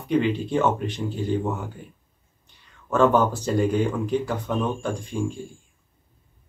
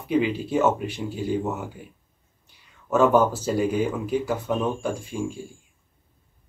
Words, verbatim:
आपके बेटे के ऑपरेशन के लिए वो आ गए और अब वापस चले गए उनके कफन और तदफीन के लिए।